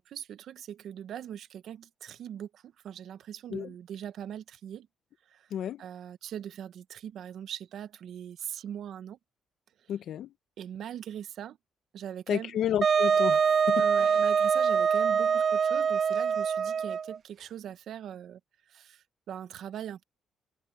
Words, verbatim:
plus, le truc, c'est que de base, moi, je suis quelqu'un qui trie beaucoup. Enfin, j'ai l'impression Ouais. de déjà pas mal trier. Ouais. Heu, tu sais, de faire des tris, par exemple, je sais pas, tous les six mois, un an. OK. Et malgré ça, j'avais Tu quand même accumules entre le temps. ouais, malgré ça, j'avais quand même beaucoup trop de choses. Donc c'est là que je me suis dit qu'il y avait peut-être quelque chose à faire, heu, bah, un travail un